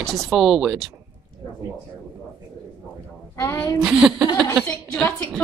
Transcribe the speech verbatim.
Take us forward. Um, dramatic